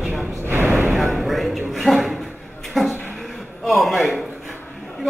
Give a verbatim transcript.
Oh, mate.